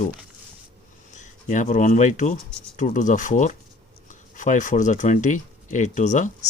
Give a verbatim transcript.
to, यहाँ पर one by two, to to the four, five four the twenty, eight to the